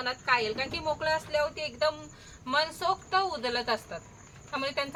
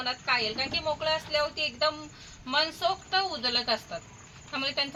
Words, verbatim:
मनात काय येईल, कारण की मोकळं असल्यावरती एकदम मनसोक्त उजलत असतात, त्यामुळे त्यांचा